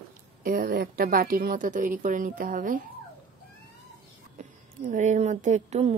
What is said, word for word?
এভাবে একটা বাটির মতো তৈরি করে নিতে হবে। এবার এর মধ্যে একটু